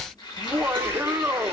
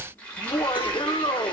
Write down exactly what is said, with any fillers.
You are a hero!